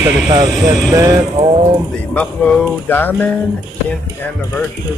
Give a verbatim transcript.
seventy-five cent bet on the Buffalo Diamond tenth anniversary